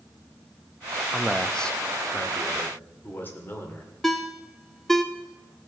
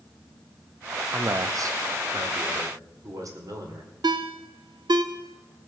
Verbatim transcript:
Alas, cried the other, who was the milliner.